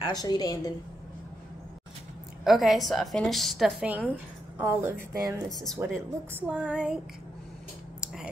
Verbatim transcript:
I'll show you the ending. Okay, so I finished stuffing all of them. This is what it looks like.